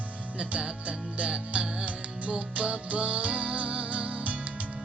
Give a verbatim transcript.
Natatandaan mo pa ba